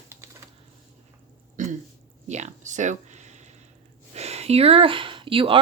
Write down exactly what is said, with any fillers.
Yeah, so you're, you are